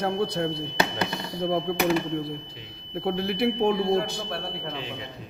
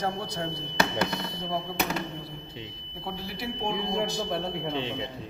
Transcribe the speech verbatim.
शाम को छः बजे जब आपके पोलिंग पूरी हो जाए। देखो डिलीटिंग पोल वोट्स तो पहला लिखा है।